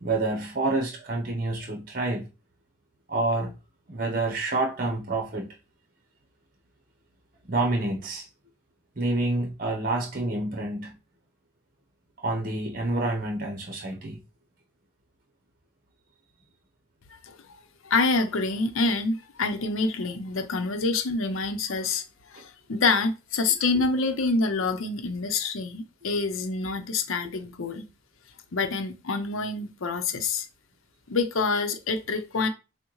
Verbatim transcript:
whether forest continues to thrive or whether short-term profit dominates, leaving a lasting imprint on the environment and society. I agree, and ultimately, the conversation reminds us that sustainability in the logging industry is not a static goal but an ongoing process because it requires